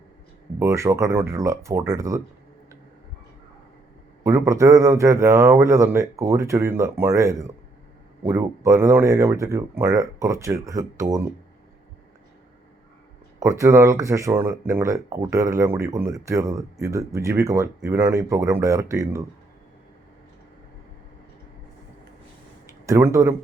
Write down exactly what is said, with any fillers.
ഷോക്കാടിന് വേണ്ടിയിട്ടുള്ള ഫോട്ടോ എടുത്തത്. ഒരു പ്രത്യേകത എന്താണെന്ന് വെച്ചാൽ രാവിലെ തന്നെ കോരിച്ചൊരിയുന്ന മഴയായിരുന്നു. ഒരു പതിനൊന്ന് മണിയാകുമ്പോഴത്തേക്ക് മഴ കുറച്ച് തോന്നും. കുറച്ച് നാളുകൾക്ക് ശേഷമാണ് ഞങ്ങളുടെ കൂട്ടുകാരെല്ലാം കൂടി ഒന്ന് എത്തിച്ചേർന്നത്. ഇത് വിജി ബി കമാൽ, ഇവനാണ് ഈ പ്രോഗ്രാം ഡയറക്റ്റ് ചെയ്യുന്നത്. തിരുവനന്തപുരം